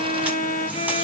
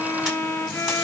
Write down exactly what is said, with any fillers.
(no speech)